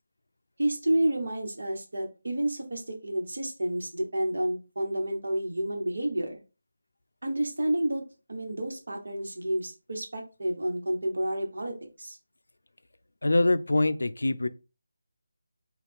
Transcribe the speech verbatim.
History reminds us that even sophisticated systems depend on fundamentally human behavior. Understanding those, I mean, those patterns gives perspective on contemporary politics. Another point they keep re-